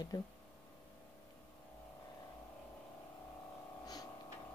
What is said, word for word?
itu.